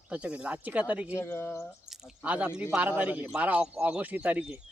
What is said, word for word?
त्याच्याकडे आजची काय तारीख आहे? आज आपली बारा तारीख आहे, बारा ऑगस्ट ही तारीख आहे.